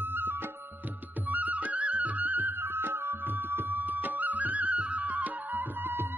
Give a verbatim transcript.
(no speech)